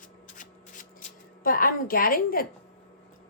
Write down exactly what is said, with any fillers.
But I'm getting that